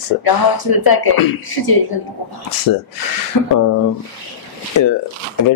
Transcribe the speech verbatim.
是，然后就是再给世界一个礼物吧。是，嗯，呃。